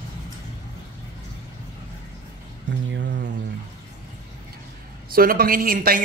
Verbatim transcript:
Yun. So, ano pang hinihintay